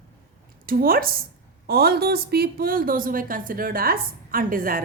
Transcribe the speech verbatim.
towards all those people, those who were considered as undesirable.